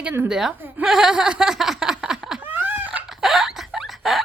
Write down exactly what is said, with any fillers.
하겠는데요?